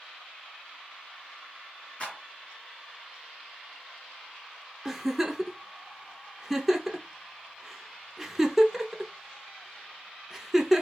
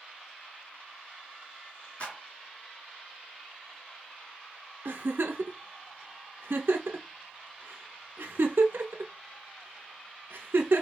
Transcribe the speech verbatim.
(no speech)